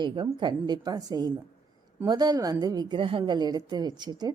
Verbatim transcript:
அபிஷேகம் கண்டிப்பாக செய்யணும். முதல் வந்து விக்கிரகங்கள் எடுத்து வச்சுட்டு